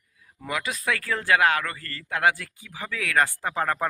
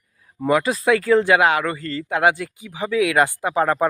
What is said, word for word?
motorcycle যারা আরোহী তারা যে কিভাবে এই রাস্তা পারাপার